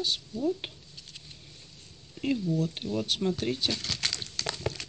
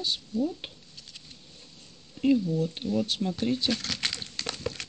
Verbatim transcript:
Вот. И вот. И вот смотрите.